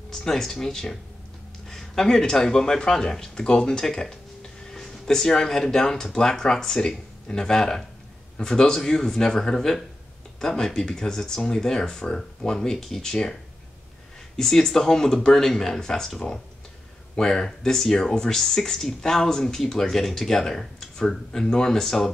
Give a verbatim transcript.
It's nice to meet you. I'm here to tell you about my project, The Golden Ticket. This year I'm headed down to Black Rock City, in Nevada. And for those of you who've never heard of it, that might be because it's only there for one week each year. You see, it's the home of the Burning Man Festival, where this year over sixty thousand people are getting together for enormous celebrations.